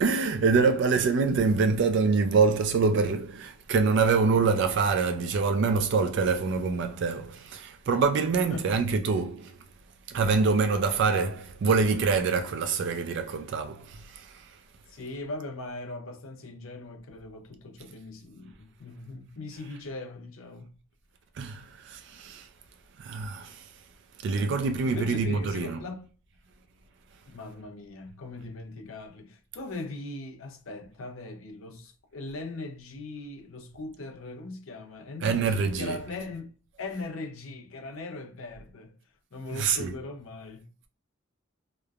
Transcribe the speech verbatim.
Ed era palesemente inventata ogni volta solo perché non avevo nulla da fare, dicevo almeno sto al telefono con Matteo. Probabilmente anche tu, avendo meno da fare, volevi credere a quella storia che ti raccontavo. Sì, vabbè, ma ero abbastanza ingenuo e credevo a tutto ciò che mi si, mi si diceva, diciamo. Te li ricordi i primi Invece periodi in di, sì, motorino? la- mamma mia, come dimenticarli. Tu avevi, aspetta, avevi lo, sc- l'N G, lo scooter, come si chiama? N R G, che era N R G. ne- N R G, che era nero e verde. Non me lo Sì. scorderò mai.